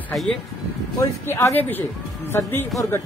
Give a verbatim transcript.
खाइए और इसके आगे पीछे सर्दी और